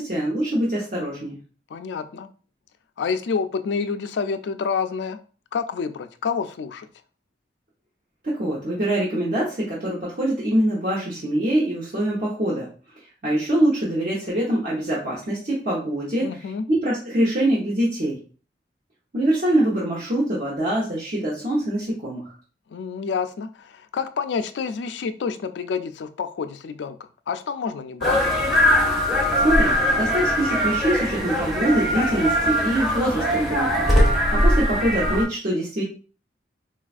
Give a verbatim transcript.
Лучше быть осторожнее. Понятно. А если опытные люди советуют разное, как выбрать, кого слушать? Так вот, выбирай рекомендации, которые подходят именно вашей семье и условиям похода. А еще лучше доверять советам о безопасности, погоде Мгм. и простых решениях для детей. Универсальный выбор маршрута, вода, защита от солнца и насекомых. М, ясно. Как понять, что из вещей точно пригодится в походе с ребенком, а что можно не брать? Смотри, составь список вещей с учетом погоды, длительности и возраста ребенка. А после похода отметь, что действительно